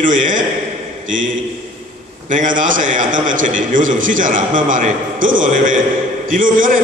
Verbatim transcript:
တို့ရဲ့ဒီနိုင်ငံသားဆိုင်ရာအသတ်မှတ်ချက်တွေမျိုးစုံရှိကြတာမှန်ပါတယ်သို့တော်လည်းပဲဒီလိုပြောတဲ့